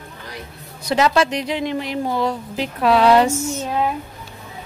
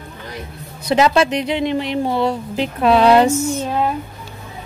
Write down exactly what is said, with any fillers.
So dapat dito ni mo i-move because